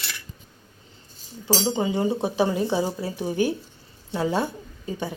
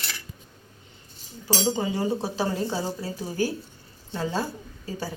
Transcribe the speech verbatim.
இப்போ வந்து கொஞ்சோண்டு கொத்தமல்லியும் கருவேப்பிலையும் தூவி நல்லா இது